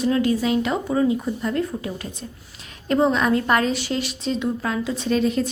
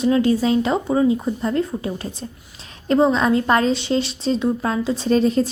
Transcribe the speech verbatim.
জন্য ডিজাইনটাও পুরো নিখুঁতভাবে ফুটে উঠেছে। এবং আমি পাড়ের শেষ যে দু প্রান্ত ছেড়ে রেখেছি